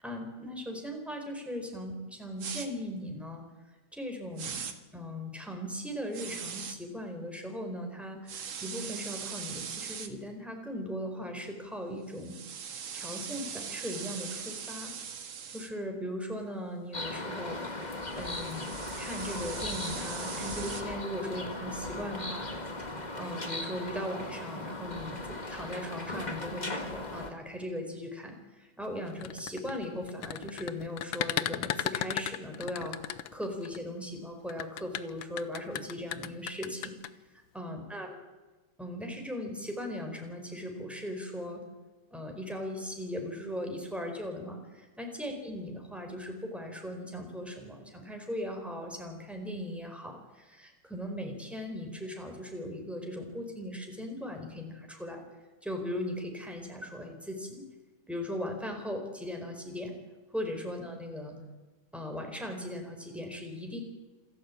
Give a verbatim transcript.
啊，那首先的话就是想想建议你呢，这种嗯长期的日常习惯，有的时候呢，它一部分是要靠你的自制力，但它更多的话是靠一种条件反射一样的触发。就是比如说呢，你有的时候嗯看这个电影啊，看纪录片，如果说养成习惯的话，嗯，比如说一到晚上，然后你躺在床上，你就会想啊，打开这个继续看。然后养成习惯了以后，反而就是没有说这个每次开始呢都要克服一些东西，包括要克服说是玩手机这样的一个事情。嗯，那嗯，但是这种习惯的养成呢，其实不是说呃一朝一夕，也不是说一蹴而就的嘛。那建议你的话，就是不管说你想做什么，想看书也好，想看电影也好，可能每天你至少就是有一个这种固定的时间段，你可以拿出来。就比如你可以看一下说，哎，自己，比如说晚饭后几点到几点，或者说呢那个呃晚上几点到几点是一定